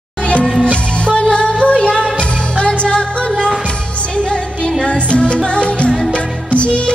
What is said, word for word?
(no speech)